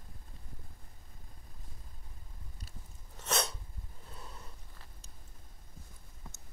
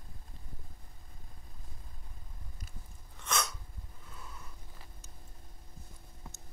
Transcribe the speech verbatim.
(no speech)